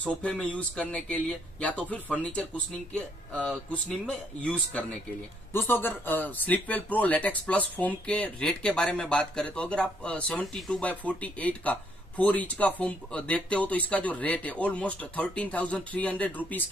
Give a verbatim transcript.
सोफे में यूज करने के लिए या तो फिर फर्नीचर कुशनिंग के कुशनिंग में यूज करने के लिए। दोस्तों अगर Sleepwell pro latex plus foam के रेट के बारे में बात करें तो अगर आप seventy two by forty eight का फोर इंच का फोम देखते हो तो इसका जो रेट है almost thirteen thousand three hundred rupees